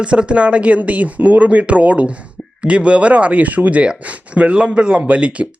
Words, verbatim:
മത്സരത്തിനാണെങ്കിൽ എന്ത് ചെയ്യും, നൂറ് മീറ്റർ ഓടും. ഈ വിവരം അറിയും ഷൂജയ, വെള്ളം വെള്ളം വലിക്കും.